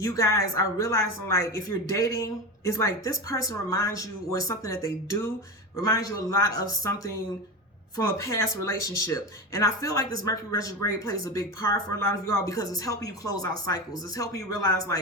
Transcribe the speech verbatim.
you guys are realizing, like, if you're dating, it's like this person reminds you, or something that they do reminds you a lot of something from a past relationship. And I feel like this Mercury retrograde plays a big part for a lot of y'all, because it's helping you close out cycles. It's helping you realize, like,